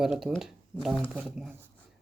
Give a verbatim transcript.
परत वर डाऊन परत माग.